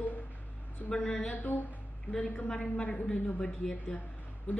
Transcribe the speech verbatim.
Sebenarnya tuh dari kemarin-kemarin udah nyoba diet ya, udah